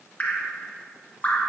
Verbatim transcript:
(no speech)